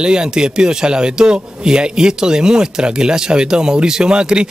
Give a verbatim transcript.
La ley antidespido ya la vetó y, y esto demuestra que la haya vetado Mauricio Macri.